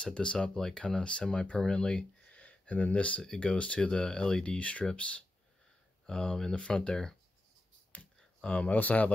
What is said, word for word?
set this up like kind of semi-permanently. And then this, it goes to the L E D strips um, in the front there. Um, I also have